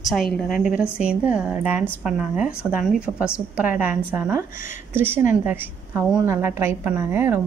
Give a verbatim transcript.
Child ரெண்டு பேரும் சேர்ந்து டான்ஸ் பண்ணாங்க. ஸோ தன்வி பாப்பா சூப்பராக டான்ஸ் ஆனால் த்ரிஷன் அண்ட் தக்ஷ் அவங்களும் நல்லா ட்ரை பண்ணாங்க. ரொம்ப